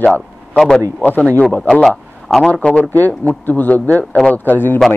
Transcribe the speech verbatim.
জাল কবরি ওয়াসানা ইউবাদ, আল্লাহ আমার কবরকে মূর্তি পূজকদের ইবাদতকারী জিনিস বানাই